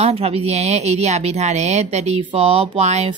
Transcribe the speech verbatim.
Trapezium area ပေးထားတယ် thirty-four point